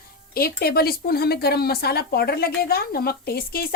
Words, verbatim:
एक table spoon हमें गरम मसाला पाउडर लगेगा, नमक टेस्ट के हिसाब